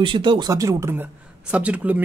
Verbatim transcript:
விஷயத்தை சப்ஜெக்ட் விட்டுருங்க. சப்ஜெக்டுக்குள்ள